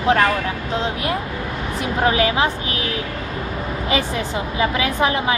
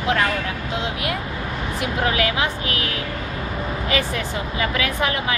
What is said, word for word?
Por ahora, todo bien, sin problemas, y es eso, la prensa lo maneja.